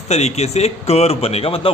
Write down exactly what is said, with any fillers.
तरीके से एक कर्व बनेगा, मतलब